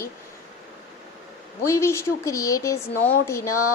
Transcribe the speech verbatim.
we wish to create is not enough.